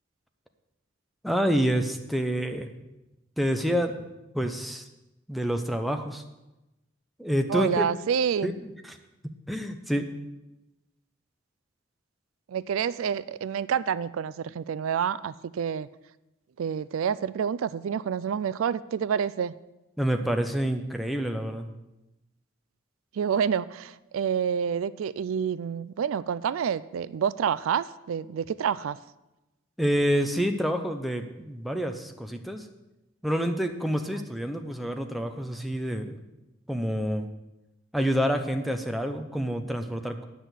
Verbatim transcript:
Ah, y este, te decía, pues, de los trabajos. Eh, ¿tú en Hola, qué? sí, Sí, sí. me querés, eh, me encanta a mí conocer gente nueva, así que te, te voy a hacer preguntas, así nos conocemos mejor. ¿Qué te parece? No, me parece increíble, la verdad. Qué bueno. Eh, de que, y mm, bueno, contame, de- ¿vos trabajás? ¿De, de qué trabajás? Eh, sí, trabajo de varias cositas. Normalmente, como estoy estudiando, pues agarro trabajos así de como ayudar a gente a hacer algo, como transportar.